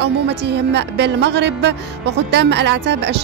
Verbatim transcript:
عمومتهم بالمغرب وخدام الأعتاب